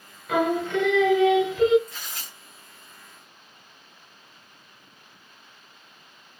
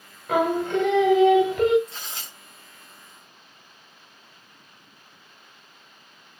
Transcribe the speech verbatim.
(no speech)